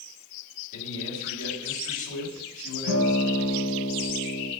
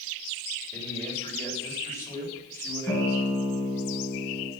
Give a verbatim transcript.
Any answer yet, Mister Swift? See what else?